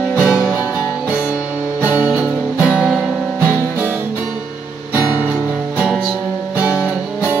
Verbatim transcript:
(no speech)